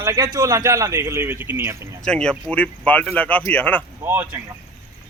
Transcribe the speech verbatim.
ਲੱਗਿਆ ਝੋਲਾਂ ਝਾਲਾਂ ਦੇਖ ਲੈ ਵਿੱਚ ਕਿੰਨੀਆਂ ਪਈਆਂ ਚੰਗੀਆਂ ਪੂਰੀ ਬਾਲਟ ਲਾ ਕਾਫੀ ਆ ਹਨਾ ਬਹੁਤ ਚੰਗਾ